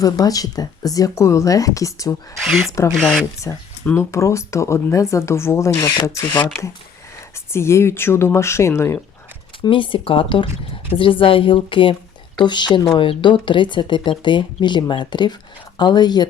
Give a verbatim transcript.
Ви бачите, з якою легкістю він справляється. Ну просто одне задоволення працювати з цією чудо-машиною. Мій секатор зрізає гілки товщиною до тридцяти п'яти міліметрів, але є